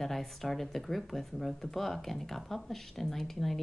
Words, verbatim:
that I started the group with and wrote the book, and it got published in nineteen ninety-eight.